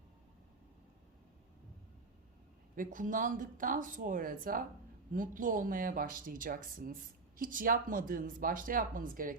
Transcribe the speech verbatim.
Ve kullandıktan sonra da mutlu olmaya başlayacaksınız. Hiç yapmadığınız, başta yapmanız gereken